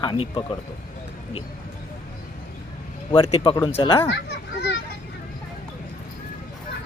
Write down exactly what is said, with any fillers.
हां मी पकडतो, घे वरती पकडून चला.